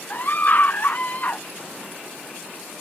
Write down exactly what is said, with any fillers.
(no speech)